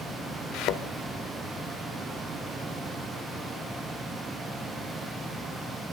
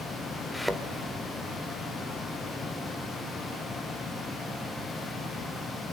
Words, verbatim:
(no speech)